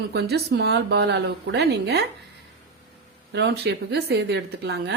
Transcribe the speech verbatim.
கொஞ்சம் ஸ்மால் பால் அளவு கூட நீங்க ரவுண்ட் ஷேப்புக்கு செய்து எடுத்துக்கலாங்க.